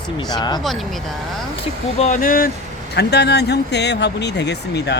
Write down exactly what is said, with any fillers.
십구 번입니다. 십구 번은 단단한 형태의 화분이 되겠습니다.